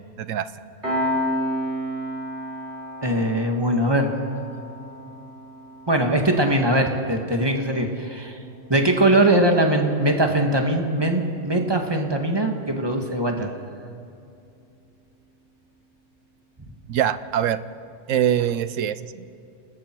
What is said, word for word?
detenás. Eh, bueno, a ver. Bueno, este también, a ver, te, te tiene que salir. ¿De qué color era la metafentamina, metafentamina que produce Walter? Ya, a ver. Eh, sí, ese sí.